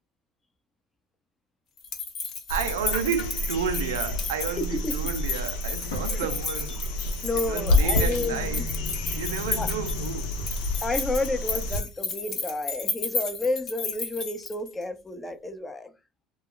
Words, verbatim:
I already told ya. I already told ya. I saw someone. No, it was late I at mean, night. You never know who. I heard it was that Kabir guy. He's always uh, usually so careful, that is why.